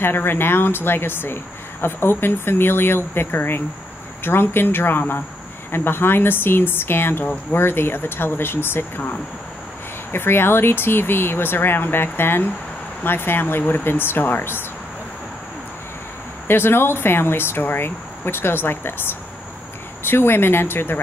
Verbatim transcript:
had a renowned legacy of open familial bickering, drunken drama, and behind-the-scenes scandal worthy of a television sitcom. If reality T V was around back then, my family would have been stars. There's an old family story which goes like this. Two women entered the